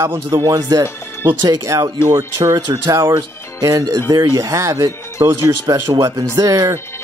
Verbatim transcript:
Goblins are the ones that will take out your turrets or towers, and there you have it. Those are your special weapons there.